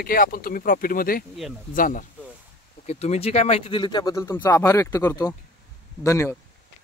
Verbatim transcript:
की आपण तुम्ही प्रॉफिट मध्ये जाणार. ओके, तुम्ही जी काय माहिती दिली त्याबद्दल तुमचा आभार व्यक्त करतो. धन्यवाद.